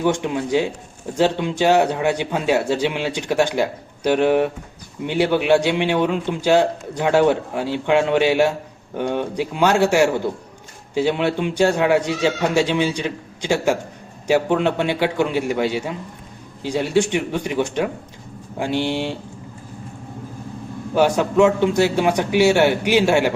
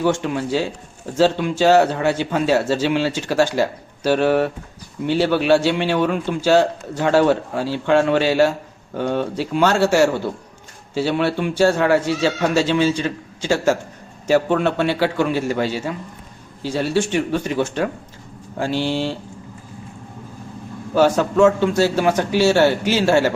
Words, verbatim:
गोष्ट म्हणजे जर तुमच्या झाडाची फांद्या जर जमिनीला चिटकत असल्या तर मिलीबगला जमिनीवरून तुमच्या झाडावर आणि फळांवर यायला एक मार्ग तयार होतो. त्याच्यामुळे तुमच्या झाडाची ज्या फांद्या जमिनीला चिटक चिटकतात त्या पूर्णपणे कट करून घेतल्या पाहिजेत. ही झाली दुसरी दुसरी गोष्ट. आणि असा प्लॉट तुमचा एकदम असा क्लिअर क्लीन राहिला